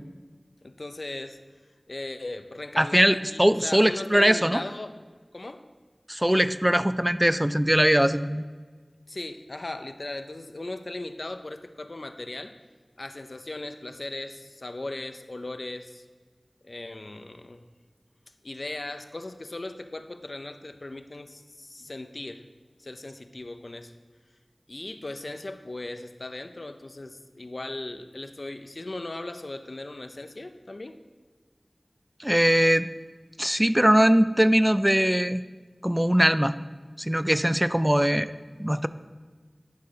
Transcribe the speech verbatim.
Entonces, eh, Al reencarnar final, y, o Soul, sea, Soul uno explora eso, ¿no? terminado, ¿cómo? Soul explora justamente eso, el sentido de la vida, básicamente. Sí, ajá, literal. Entonces uno está limitado por este cuerpo material a sensaciones, placeres, sabores, olores, em, ideas, cosas que solo este cuerpo terrenal te permiten sentir, ser sensitivo con eso. Y tu esencia pues está dentro, entonces igual el estoicismo no habla sobre tener una esencia también. Eh, sí, pero no en términos de como un alma, sino que esencia como de nuestro